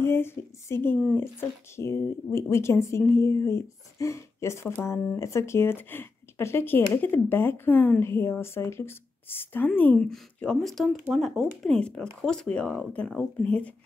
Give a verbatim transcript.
You guys singing, it's so cute. We, we can sing here, it's just for fun. It's so cute. But look here, look at the background here also. It looks stunning. You almost don't want to open it, but of course we are going to open it.